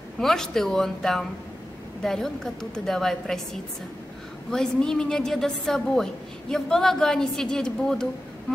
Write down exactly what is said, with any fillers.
Может, и он там. Даренка тут и давай проситься. Возьми меня, деда, с собой, я в балагане сидеть буду.